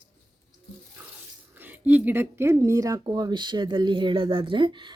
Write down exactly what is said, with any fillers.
ಈ ಗಿಡಕ್ಕೆ ನೀರು ಹಾಕುವ ವಿಷಯದಲ್ಲಿ ಹೇಳೋದಾದರೆ